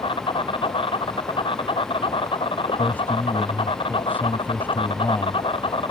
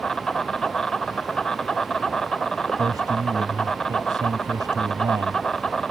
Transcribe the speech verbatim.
Posting would have put some fish to his line.